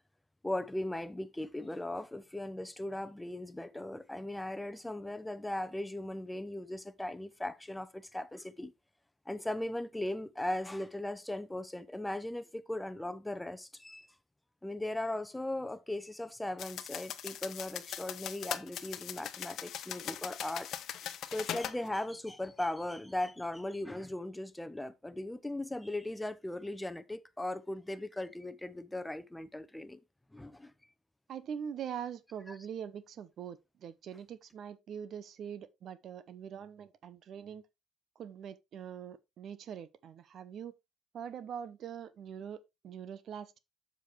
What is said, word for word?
what we might be capable of if we understood our brains better. I mean, I read somewhere that the average human brain uses a tiny fraction of its capacity, and some even claim as little as ten percent. Imagine if we could unlock the rest. I mean, there are also uh, cases of savants, right? People who have extraordinary abilities in mathematics, music, or art. So it's like they have a superpower that normal humans don't just develop. Uh, Do you think these abilities are purely genetic, or could they be cultivated with the right mental training? I think there's probably a mix of both. Like genetics might give the seed, but uh, environment and training could ma- uh, nature it. And have you heard about the neuro neuroplast?